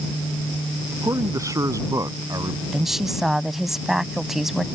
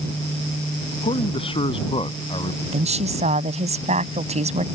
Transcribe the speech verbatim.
According to Sir's book, I re- and she saw that his faculties were